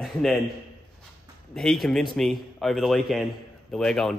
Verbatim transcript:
And then he convinced me over the weekend that we're going